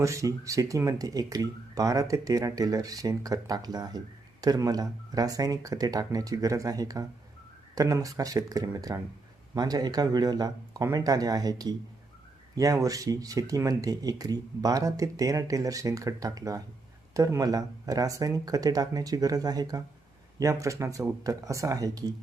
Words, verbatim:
वर्षी शेतीमध्ये एकरी बारा ते तेरा टेलर शेणखत टाकलं आहे, तर मला रासायनिक खते टाकण्याची गरज आहे का? तर नमस्कार शेतकरी मित्रांनो, माझ्या एका व्हिडिओला कॉमेंट आले आहे की यावर्षी शेतीमध्ये एकरी बारा ते तेरा टेलर शेणखत टाकलं आहे, तर मला रासायनिक खते टाकण्याची गरज आहे का? या प्रश्नाचं उत्तर असं आहे की